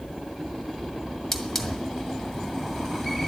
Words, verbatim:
(no speech)